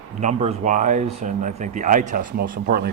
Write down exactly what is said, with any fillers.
numbers-wise, and I think the eye test, most importantly